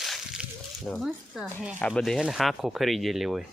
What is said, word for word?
મસ્ત હે આ બધી હે ને આંખો ખરી ગયેલી હોય